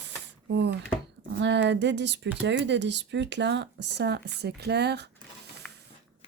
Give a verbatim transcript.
Oh. Euh, des disputes. Il y a eu des disputes là, ça c'est clair.